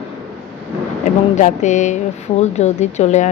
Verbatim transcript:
এবং যাতে ফুল জলদি চলে আসে।